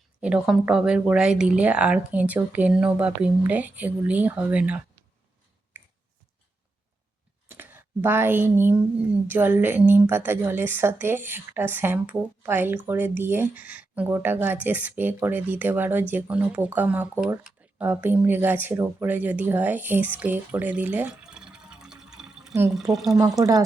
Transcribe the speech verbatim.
এরকম টবের গোড়ায় দিলে আর কেঁচো, কেন্ন বা পিঁমড়ে এগুলি হবে না। বা এই নিম জলে নিম পাতা জলের সাথে একটা শ্যাম্পু পাইল করে দিয়ে গোটা গাছে স্প্রে করে দিতে পারো। যে কোনো পোকামাকড় বা পিঁমড়ে গাছের ওপরে যদি হয় এই স্প্রে করে দিলে পোকামাকড়